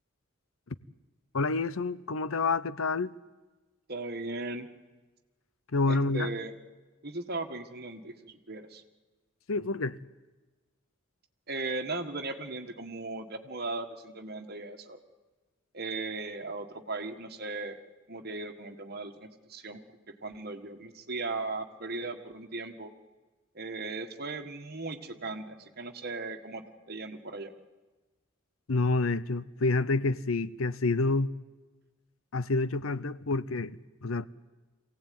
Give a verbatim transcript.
Hola Jason, ¿cómo te va? ¿Qué tal? Está bien. Qué bueno, mira. Este, justo estaba pensando en ti, si supieras. Sí, ¿por qué? Eh, nada, te tenía pendiente, como te has mudado recientemente y eso, eh, a otro país, no sé cómo te ha ido con el tema de la transición, porque cuando yo me fui a Florida por un tiempo, eh, fue muy chocante, así que no sé cómo te está yendo por allá. No, de hecho, fíjate que sí, que ha sido, ha sido chocante porque, o sea,